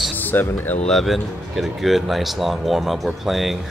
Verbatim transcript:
seven eleven, get a good, nice long warm up. We're playing